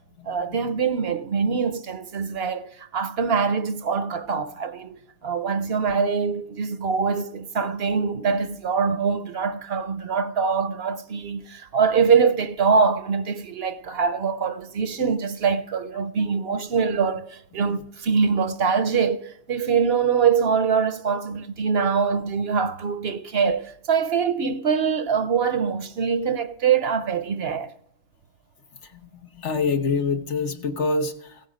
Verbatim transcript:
Uh, there have been many, many instances where after marriage it's all cut off. I mean, uh, once you're married, just go. It's, it's something that is your home. Do not come. Do not talk. Do not speak. Or even if they talk, even if they feel like having a conversation, just like uh, you know, being emotional or you know, feeling nostalgic, they feel no, no, it's all your responsibility now, and then you have to take care. So I feel people uh, who are emotionally connected are very rare. I agree with this because